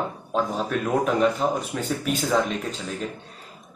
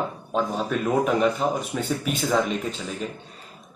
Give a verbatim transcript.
और वहां पे लोड टंगा था और उसमें से बीस हजार लेके चले गए।